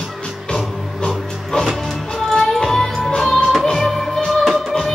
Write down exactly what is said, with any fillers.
(no speech)